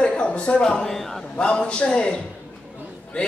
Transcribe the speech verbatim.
reka umusore bamuhisha hehe